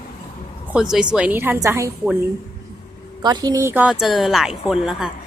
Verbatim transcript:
คนสวยๆนี่ท่านจะให้คุณก็ที่นี่ก็เจอหลายคนแล้วค่ะ